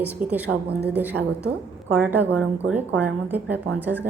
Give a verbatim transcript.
রেসিপিতে সব বন্ধুদের স্বাগত। কড়াটা গরম করে কড়ার মধ্যে প্রায় পঞ্চাশ গ্রাম